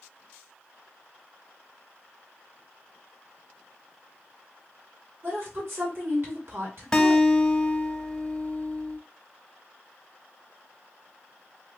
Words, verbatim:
Let us put something into the pot to cook.